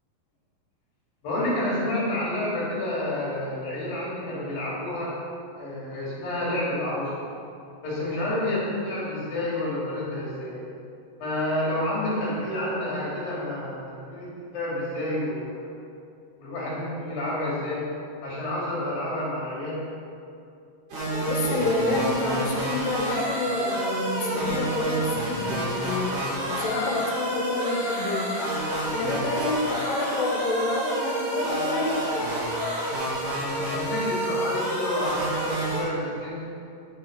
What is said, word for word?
بقول لك انا سمعت عن لعبه كده. العيال عندي كانوا بيلعبوها. آه، اسمها لعبه عروستي. بس مش عارف هي بتتلعب ازاي ولا طريقتها ازاي. فلو عندك خلفيه عنها كده ما ما تقولي لي بتتلعب ازاي و... والواحد ممكن يلعبها ازاي، عشان عاوز ابقى العبها مع العيال. بص، هي لعبة العروسة دي لعبة مسلية كويس يعني. بصراحة بنصحك تكون بتحبوها. يعني انت كده ممكن تعرف لو تلعبوا يعني دلوقتي معايا. طب ما تيجي نروح عليه كده واعرفك الموضوع يبقى ازاي.